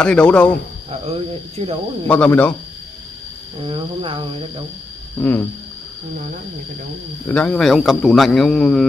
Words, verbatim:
thì đấu đâu? À, ừ, chưa đấu. Bao giờ mình đấu? À, hôm nào người ta đấu. Ừ. Hôm nào đó người ta đấu. Cái này ông cắm tủ lạnh ông